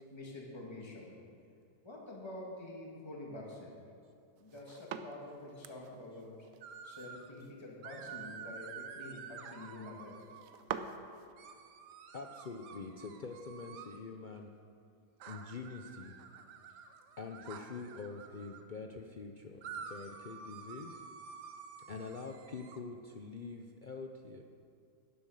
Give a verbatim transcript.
misinformation. What about the fully vaccine? That's a powerful example of scientific advancement directly impacting human health. Absolutely, it's a testament to human ingenuity and pursuit of a better future. It eradicates disease and allows people to live healthier